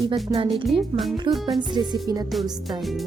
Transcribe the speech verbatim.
ಇವತ್ತು ನಾನಿಲ್ಲಿ ಮಂಗಳೂರು ಬನ್ಸ್ ರೆಸಿಪಿನ ತೋರಿಸ್ತಾ ಇದ್ದೀನಿ.